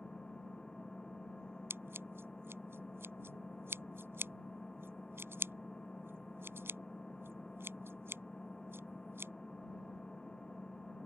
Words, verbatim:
(no speech)